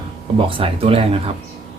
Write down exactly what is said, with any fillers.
กระบอกใสตัวแรกนะครับ